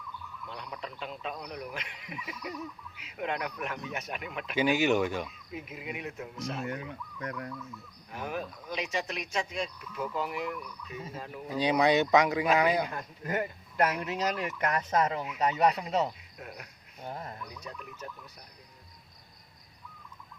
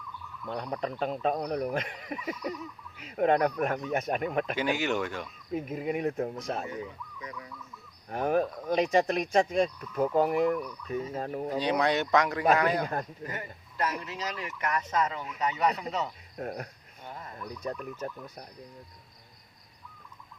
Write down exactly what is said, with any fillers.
Malah metenteng tok ngono lho. Ora ana belah biasane meteng. Kene iki lho, Cok. Pinggir kene lho, Dok, mesake. Ah, lecet-lecet ya bokonge ge nganu. Nyemahe pangringane. Pangringane kasar wong kayu asem to. Heeh. Wah, lecet-lecet mesake.